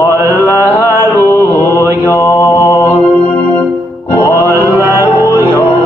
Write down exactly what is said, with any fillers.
Alleluia.